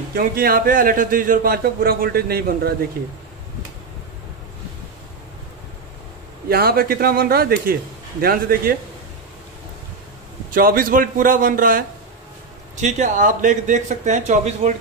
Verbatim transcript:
क्योंकि यहाँ पे एल थ्री जीरो फाइव पे पूरा वोल्टेज नहीं बन रहा है। देखिए यहाँ पे कितना बन रहा है, देखिए ध्यान से देखिए चौबीस वोल्ट पूरा बन रहा है। ठीक है, आप देख देख सकते हैं चौबीस वोल्ट